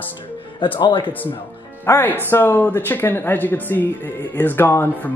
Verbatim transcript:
mustard. That's all I could smell. All right, so the chicken, as you can see, is gone from